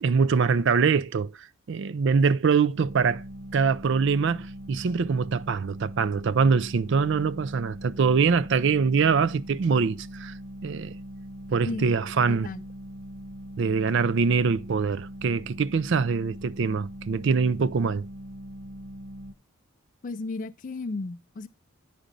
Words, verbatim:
es mucho más rentable esto, eh, vender productos para cada problema y siempre como tapando, tapando, tapando el síntoma. No, no pasa nada, está todo bien hasta que un día vas y te morís eh, por este Sí, afán total. de, de ganar dinero y poder. ¿Qué, qué, qué pensás de, de este tema que me tiene ahí un poco mal? Pues mira que, mm, o sea,